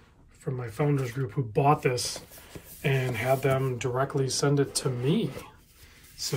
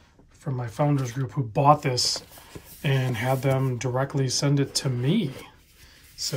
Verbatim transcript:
from my founders group who bought this and had them directly send it to me.